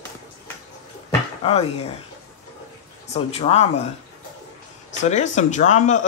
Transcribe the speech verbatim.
Oh, yeah. So drama. So there's some drama